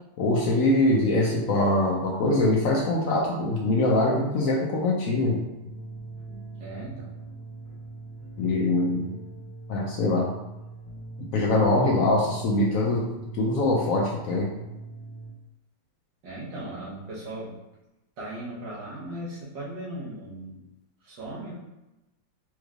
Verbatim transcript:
Ou se ele viesse com a, com a coisa, ele faz contrato milionário que ele quiser com o Coutinho. É, então. E, é, sei lá. Pra jogar no Al Hilal, se subir todo, todos os holofotes que tem. É, então, a- o pessoal tá indo pra lá, mas você pode ver, não, não some.